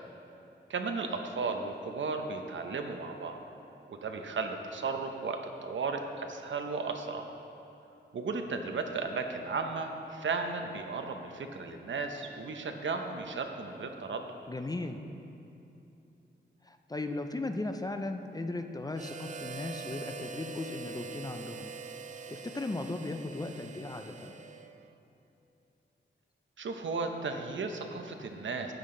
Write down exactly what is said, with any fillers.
كمان الأطفال والكبار بيتعلموا مع بعض، وده بيخلي التصرف وقت الطوارئ أسهل وأسرع. وجود التدريبات في أماكن عامة فعلا بيقرب الفكرة للناس وبيشجعهم يشاركوا من غير تردد. جميل. طيب لو في مدينة فعلا قدرت تغير ثقافة الناس ويبقى التدريب جزء من الروتين عندهم، تفتكر الموضوع بياخد وقت قد إيه عادة؟ شوف، هو تغيير ثقافة الناس